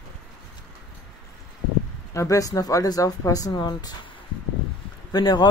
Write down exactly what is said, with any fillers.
Am besten auf alles aufpassen und wenn ihr raus